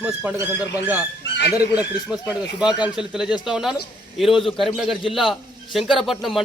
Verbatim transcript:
Christmas పండుగ సందర్భంగా అందరికీ కూడా క్రిస్మస్ పండుగ శుభాకాంక్షలు తెలియజేస్తా ఉన్నాను। ఈరోజు కరీంనగర్ జిల్లా శంకరపట్నం